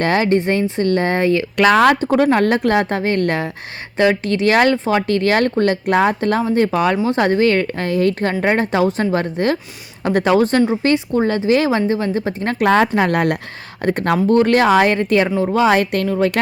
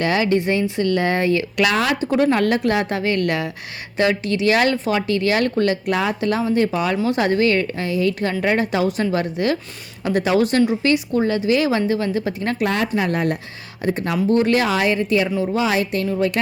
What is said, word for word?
பார்த்தேன். டிசைன்ஸ் இல்லை, கிளாத் கூட நல்ல கிளாத்தாகவே இல்லை. தேர்ட்டி ரியால் ஃபார்ட்டி ரியாலுக்குள்ள கிளாத்லாம் வந்து இப்போ ஆல்மோஸ்ட் அதுவே எயிட் ஹண்ட்ரட் தௌசண்ட் வருது. அந்த தௌசண்ட் ருபீஸ்க்குள்ளதுவே வந்து வந்து பார்த்திங்கன்னா கிளாத் நல்லா இல்லை. அதுக்கு நம்ம ஊர்லேயே ஆயிரத்தி இரநூறுவா ஆயிரத்தி ஐநூறுரூவாய்க்கு